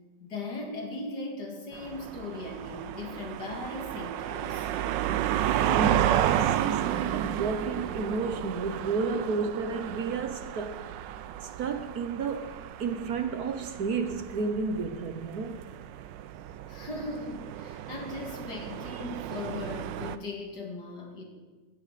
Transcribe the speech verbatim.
Then a week later, same story again. Different guy, same thoughts. Walking emotional roller coaster and we are stuck stuck in the in front of seat screaming with her, you know. I'm just waiting for her to date a ma-